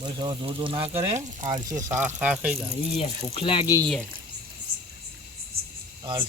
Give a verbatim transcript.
બસ હવે દો દો ના કરે આલસે શાક ખા ખાઈ જાય ભૂખ લાગી યાર